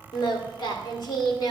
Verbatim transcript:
Look at the